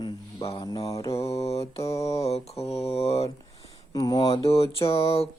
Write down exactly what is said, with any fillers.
বানর তখন মধুচক্র